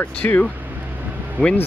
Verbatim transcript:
Part two, winds